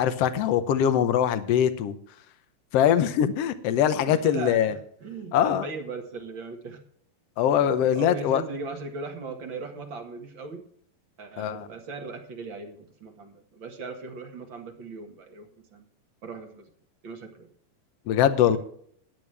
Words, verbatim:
عارف فاكهه وكل يوم هو مروح البيت و... فاهم. اللي هي الحاجات اللي اه طيب بس اللي بيعمل كده. هو هو لا بينزل و... يجيب عشرة كيلو لحمه، هو كان هيروح مطعم نضيف قوي. آه آه. بقى سعر الاكل غالي عليه برضه في المطعم ده، مبقاش يعرف يروح المطعم ده كل يوم، بقى يروح مثلا مره واحده في الاسبوع. دي مشاكل. بجد والله.